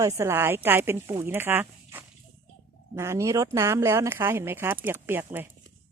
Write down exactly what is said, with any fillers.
สลายกลายเป็นปุ๋ยนะคะนะอันนี้รดน้ำแล้วนะคะเห็นไหมคะเปียกๆเลย